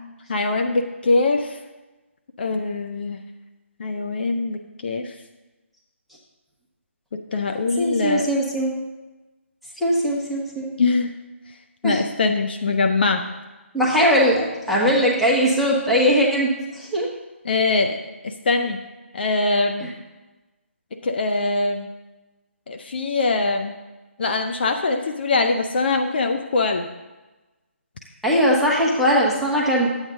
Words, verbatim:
حيوان بالكاف. آه، حيوان بالكاف. كنت سيو سيو هقول سيو سيو سيو سيو سيو سيو. لا استني مش مجمعة. بحاول اعمل لك اي صوت اي هند. آه، استني. آم، ك- آم، في آم، لا انا مش عارفة اللي انت تقولي عليه، بس انا ممكن اقول كوالا. ايوه صح الكوالا، بس انا كان